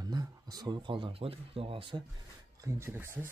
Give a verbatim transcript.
so'yib qoldirib qo'ydik, xudo xolsa qiyinchiliksiz